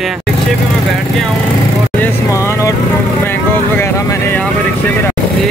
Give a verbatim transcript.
रिक्शे पे मैं बैठ गया हूँ और ये सामान और मैंगोज वगैरह मैंने यहाँ पे रिक्शे पे रख दिए।